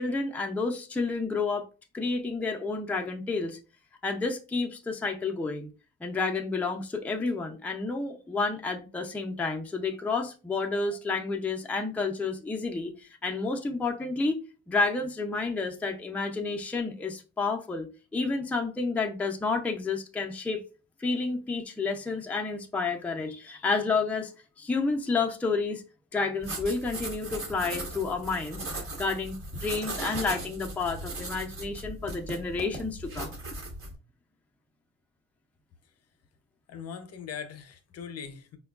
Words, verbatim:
children, and those children grow up creating their own dragon tales, and this keeps the cycle going. And dragon belongs to everyone and no one at the same time, so they cross borders, languages, and cultures easily. And most importantly, dragons remind us that imagination is powerful. Even something that does not exist can shape feeling, teach lessons, and inspire courage. As long as humans love stories, dragons will continue to fly through our minds, guarding dreams and lighting the path of imagination for the generations to come. And one thing that truly